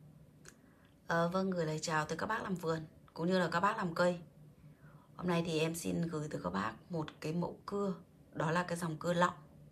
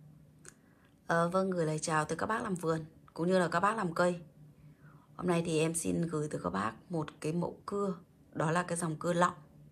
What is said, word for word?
À, vâng, gửi lời chào từ các bác làm vườn cũng như là các bác làm cây. Hôm nay thì em xin gửi tới các bác một cái mẫu cưa, đó là cái dòng cưa lọng